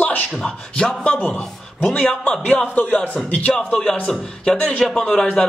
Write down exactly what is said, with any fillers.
Allah aşkına yapma bunu. Bunu yapma. Bir hafta uyarsın, iki hafta uyarsın. Ya derece yapan öğrenciler